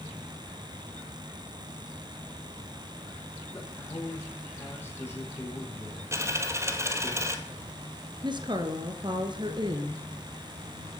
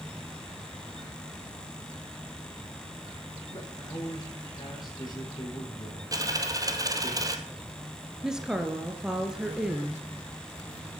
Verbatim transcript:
Miss Carlyle follows her in.